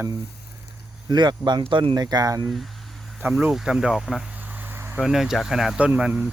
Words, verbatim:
เลือกบางต้นในการทำลูกทำดอกนะเพราะเนื่องจากขนาดต้นมัน